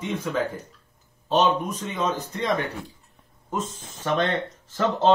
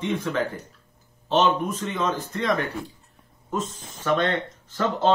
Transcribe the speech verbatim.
तीर्थ बैठे और दूसरी ओर स्त्रियां बैठी। उस समय सब और